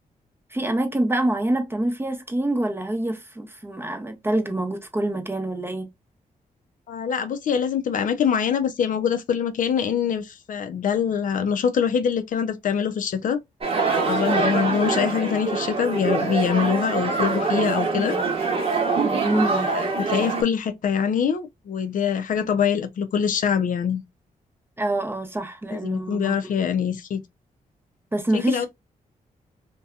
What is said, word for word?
في اماكن بقى معينة بتعمل فيها سكينج، ولا هي في, في التلج موجود في كل مكان ولا ايه؟ آه لا بصي، هي لازم تبقى اماكن معينه، بس هي موجوده في كل مكان، لان في ده النشاط الوحيد اللي كندا بتعمله في الشتاء. ما ما عندهمش اي حاجه تانية في الشتاء بي- بيعملوها او يخرجوا فيها او كده. مم. بتلاقيها في كل حته يعني، وده حاجه طبيعيه لكل الشعب يعني. اه اه صح، لازم يكون لانه بيعرف يعني يسكيت. بس عشان كده مفيش.